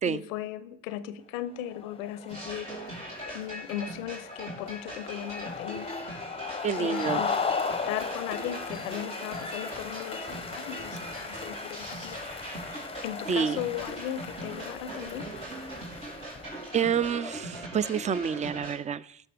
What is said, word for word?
Y Sí. fue gratificante el volver a sentir, mm, emociones que por mucho tiempo ya no había tenido. Qué lindo. El conectar con alguien que también estaba pasando por uno de esos cambios a sentir empatía. ¿En tu caso Sí. hubo alguien que te ayudara también? Em, pues mi familia, la verdad.